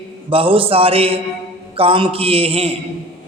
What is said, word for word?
बहुत सारे काम किए हैं।